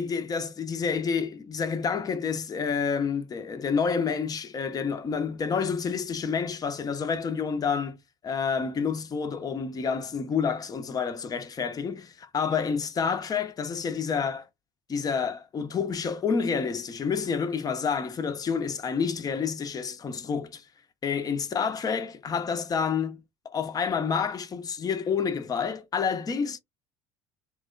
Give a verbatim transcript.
die, das, diese Idee, dieser Gedanke des, ähm, der, der neue Mensch, äh, der, der neue sozialistische Mensch, was ja in der Sowjetunion dann ähm, genutzt wurde, um die ganzen Gulags und so weiter zu rechtfertigen. Aber in Star Trek, das ist ja dieser, dieser utopische, unrealistische, wir müssen ja wirklich mal sagen, die Föderation ist ein nicht realistisches Konstrukt. Äh, in Star Trek hat das dann auf einmal magisch funktioniert, ohne Gewalt. Allerdings